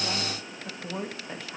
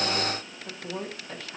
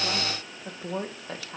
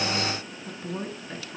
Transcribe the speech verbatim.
the board, but